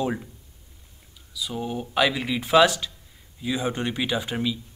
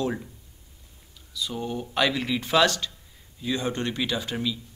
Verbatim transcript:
old. So I will read first. You have to repeat after me.